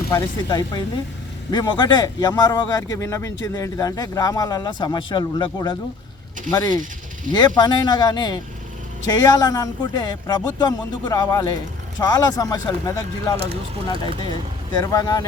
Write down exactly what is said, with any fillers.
పరిస్థితి అయిపోయింది. మేము ఒకటే ఎంఆర్ఓ గారికి విన్నవించింది ఏంటిదంటే గ్రామాలలో సమస్యలు ఉండకూడదు. మరి ఏ పనైనా కానీ చేయాలని అనుకుంటే ప్రభుత్వం ముందుకు రావాలి. చాలా సమస్యలు మెదక్ జిల్లాలో చూసుకున్నట్టయితే తెరవగానే